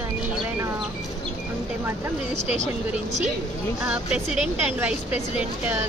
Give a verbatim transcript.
కానీ ఏమైనా ఉంటే మాత్రం రిజిస్ట్రేషన్ గురించి ప్రెసిడెంట్ అండ్ వైస్ ప్రెసిడెంట్